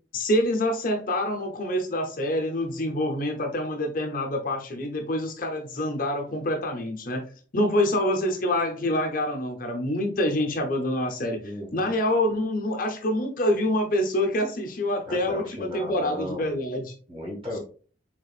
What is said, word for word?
Se eles acertaram no começo da série, no desenvolvimento até uma determinada parte ali, depois os caras desandaram completamente, né? Não foi só vocês que, lar que largaram, não, cara. Muita gente abandonou a série. Na real, não, não, acho que eu nunca vi uma pessoa que assistiu até, até a última final, temporada, de verdade. Muita.